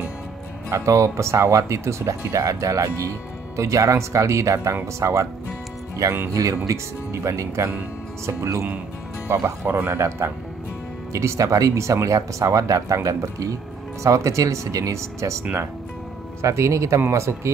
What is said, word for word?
atau pesawat itu sudah tidak ada lagi, atau jarang sekali datang pesawat yang hilir mudik dibandingkan sebelum wabah corona datang. Jadi setiap hari bisa melihat pesawat datang dan pergi, pesawat kecil sejenis Cessna. Saat ini kita memasuki